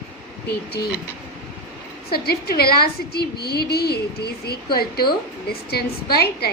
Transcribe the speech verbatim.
dt. So drift velocity V D, it is equal to distance by time.